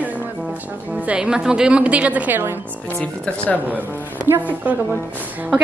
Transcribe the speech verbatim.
אלוהים אוהב אותי עכשיו. זה, אם אתה מגדיר את זה כאלוהים. ספציפית עכשיו הוא אוהב. יופי, כל הכבוד.